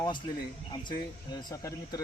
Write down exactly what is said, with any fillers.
वाचलेले आमचे सहकारी मित्र